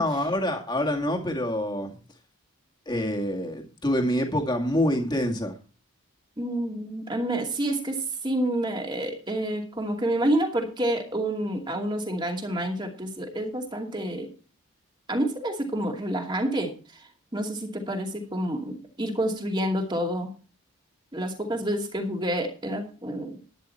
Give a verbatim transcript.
No, ahora, ahora no, pero eh, tuve mi época muy intensa. Mm, a me- Sí, es que sí, me, eh, como que me imagino por qué un, a uno se engancha Minecraft. Es, es bastante, a mí se me hace como relajante. No sé si te parece como ir construyendo todo. Las pocas veces que jugué era, bueno,